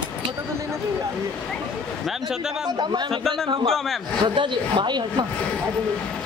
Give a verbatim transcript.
Photo तो लेने नहीं आ रही है मैम। श्रद्धा मैम, श्रद्धा मैम रुक जाओ मैम। श्रद्धा जी भाई हटना।